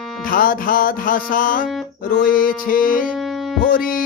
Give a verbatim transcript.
ধাধা ধাসা রয়েছে হরি